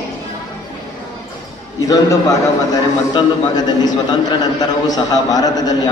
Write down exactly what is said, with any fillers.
ಇದೊಂದು ಭಾಗವಾದರೆ ಮತ್ತೊಂದು ಭಾಗದಲ್ಲಿ ಸ್ವತಂತ್ರ ನಂತರವೂ ಸಹ ಭಾರತದಲ್ಲಿ